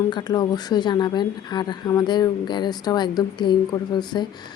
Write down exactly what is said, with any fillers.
কাটলো অবশ্যই জানাবেন। আর আমাদের গ্যারেজটাও একদম ক্লিন করে ফেলছে।